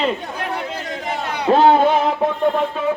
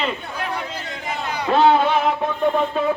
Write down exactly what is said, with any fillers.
বন্দোবস্ত